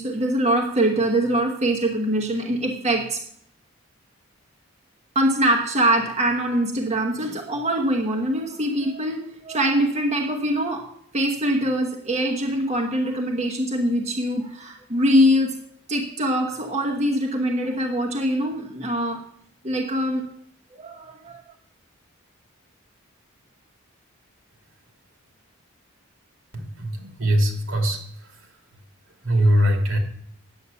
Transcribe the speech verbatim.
So there's a lot of filter, there's a lot of face recognition and effects on Snapchat and on Instagram. So it's all going on. And you see people trying different type of, you know, face filters, A I-driven content recommendations on YouTube, Reels, TikTok. So all of these recommended. If I watch a, you know, uh, like a Yes, of course. You're right. And